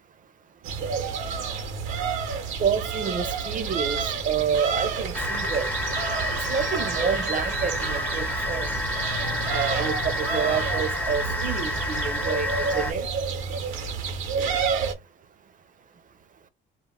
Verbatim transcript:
Coffee mysterious. Uh, I can see that. It's like a warm blanket in a good friend. Uh, any particular authors or series do you enjoy the dinner?